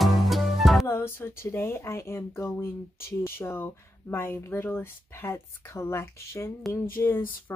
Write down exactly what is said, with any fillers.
Hello, so today I am going to show my Littlest Pets collection. Ranges from